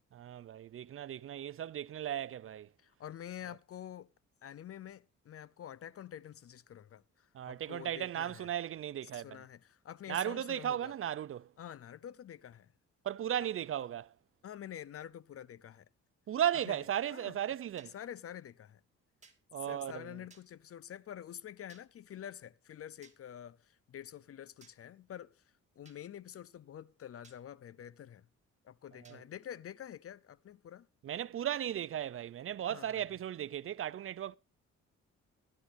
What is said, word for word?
हाँ भाई, देखना देखना, ये सब देखने लायक है भाई। और मैं आपको एनिमे में मैं आपको अटैक ऑन टाइटन सजेस्ट करूंगा। हाँ, अटैक आपको ऑन वो टाइटन देखना नाम है। सुना है लेकिन नहीं देखा है सुना मैंने। है। आपने सॉन्ग नारुतो सुना देखा होगा होगा। ना, नारुतो? हाँ, नारुतो तो देखा है। पर पूरा नहीं देखा होगा। हाँ, मैंने नारुतो पूरा देखा है। पूरा देखा आपने है सारे हाँ, सारे सीजन? सारे सारे देखा है। और सेवन हंड्रेड कुछ एपिसोड्स है, पर उसमें क्या है ना कि फिलर्स है, फिलर्स एक डेढ़ सौ फिलर्स कुछ है, पर वो मेन एपिसोड्स तो बहुत लाजवाब है, बेहतर है। आपको देखना है। देखा देखा है क्या आपने पूरा? मैंने पूरा नहीं देखा है भाई, मैंने बहुत हाँ सारे हाँ एपिसोड देखे थे कार्टून नेटवर्क